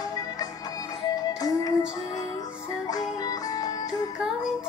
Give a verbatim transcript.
तुझे सवे तू कविता